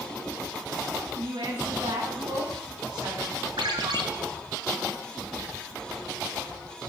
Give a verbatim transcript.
You answer that, Wolf?